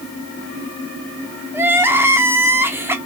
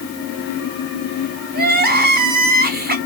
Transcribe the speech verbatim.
(no speech)